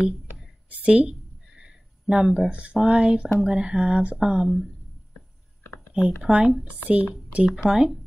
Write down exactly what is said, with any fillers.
C. Number five, I'm going to have um, A prime, C, D prime.